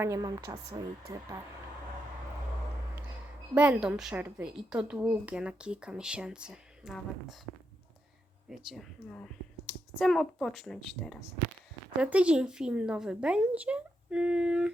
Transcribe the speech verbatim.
Nie mam czasu i tyle. Będą przerwy i to długie, na kilka miesięcy nawet. Wiecie, no. Chcę odpocząć teraz. Za tydzień film nowy będzie. Mm.